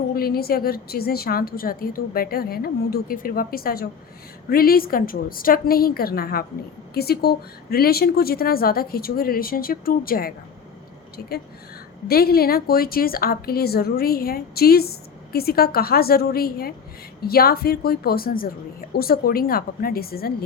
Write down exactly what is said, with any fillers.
तोड़ लेने से अगर चीज़ें शांत हो जाती है तो बेटर है ना, मुंह धो के फिर वापस आ जाओ। रिलीज़ कंट्रोल, स्टक नहीं करना है आपने किसी को। रिलेशन को जितना ज़्यादा खींचोगे रिलेशनशिप टूट जाएगा, ठीक है। देख लेना कोई चीज़ आपके लिए ज़रूरी है, चीज़ किसी का कहा ज़रूरी है या फिर कोई पर्सन ज़रूरी है, उस अकॉर्डिंग आप अपना डिसीज़न ले